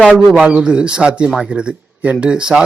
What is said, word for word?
வாழ்வு வாழ்வது சாத்தியமாகிறது என்று சா